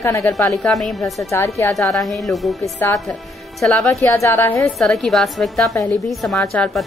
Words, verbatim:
नगर पालिका में भ्रष्टाचार किया जा रहा है, लोगों के साथ छलावा किया जा रहा है। इस तरह की वास्तविकता पहले भी समाचार पत्र